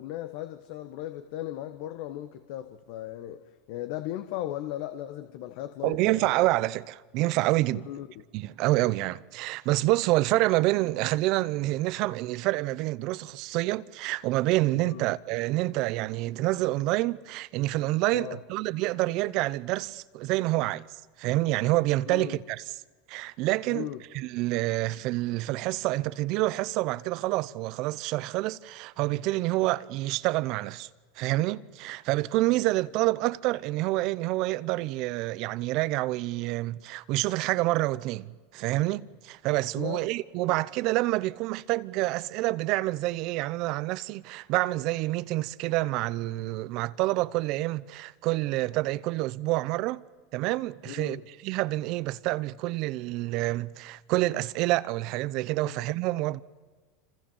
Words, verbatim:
الناس عايزه تشتغل برايفت تاني معاك بره ممكن تاخد، فيعني يعني ده بينفع ولا لا لازم تبقى الحياه هو لايف بينفع قوي على فكرة، بينفع قوي جدا، كده؟ قوي قوي يعني. بس بص، هو الفرق ما بين، خلينا ن- نفهم ان الفرق ما بين الدروس الخصوصيه وما بين ان انت ان انت يعني تنزل اونلاين. ان في الاونلاين اه. الطالب يقدر يرجع للدرس زي ما هو عايز، فاهمني؟ يعني هو بيمتلك امم. الدرس. لكن امم. في ال- في ال- في الحصه انت بتدي له الحصه، وبعد كده خلاص، هو خلاص الشرح خلص، هو بيبتدي ان هو يشتغل مع نفسه، فاهمني؟ فبتكون ميزه للطالب اكتر ان هو ايه، ان هو يقدر ي- يعني يراجع وي ويشوف الحاجه مره واتنين، فاهمني؟ فبس ما وايه، وبعد كده لما بيكون محتاج اسئله بنعمل زي ايه، يعني انا عن نفسي بعمل زي ميتينجز كده مع ال- مع الطلبه كل ايه، كل ابتدى ايه كل اسبوع مره، تمام؟ في امم. فيها بن ايه بستقبل كل ال كل الاسئله او الحاجات زي كده وافهمهم.